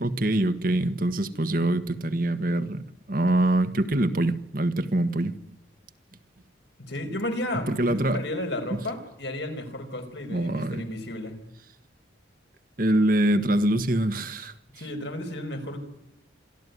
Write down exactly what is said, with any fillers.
Ok, ok. Entonces, pues yo intentaría ver. Ah, creo que el del pollo. Alitar como un pollo. Sí, yo me haría, Porque la me otra. haría de la ropa y haría el mejor cosplay de míster Ay, Invisible. el de translúcido. Sí, literalmente sería el mejor